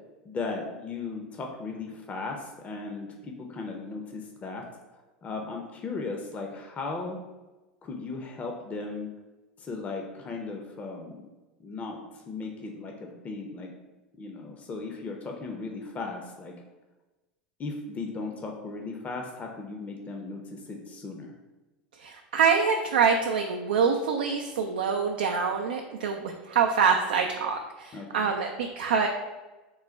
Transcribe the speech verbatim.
that you talk really fast and people kind of notice that. Um, I'm curious, like, how could you help them to like kind of um, not make it like a thing, like, you know, so if you're talking really fast, like if they don't talk really fast, how could you make them notice it sooner? I have tried to like willfully slow down the how fast I talk, Okay. um, because